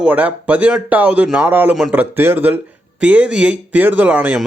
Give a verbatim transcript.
பதினெட்டாவது நாடாளுமன்ற தேர்தல் தேதியை தேர்தல் ஆணையம்